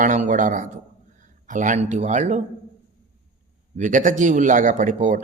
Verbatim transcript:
ప్రాణం కూడా రాదు. అలాంటి వాళ్ళు విగత జీవుల్లాగా పడిపోవటం